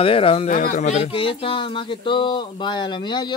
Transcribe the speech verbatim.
¿Dónde hay otro material? Que esta más que todo va a la mía.